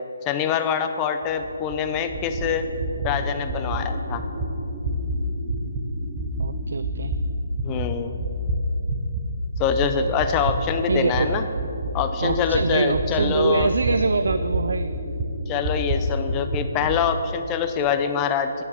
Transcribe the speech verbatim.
शनिवार वाड़ा फोर्ट पुणे में किस राजा ने बनवाया था? ओके ओके हम्म सोचो सोचो। अच्छा ऑप्शन भी देना है ना? ऑप्शन चलो चलो ऐसे कैसे बता दूं भाई? चलो ये समझो कि पहला ऑप्शन चलो शिवाजी महाराज